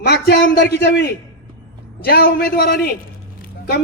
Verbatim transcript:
मागच्या आमदारकीच्या वेळी ज्या उमेदवारांनी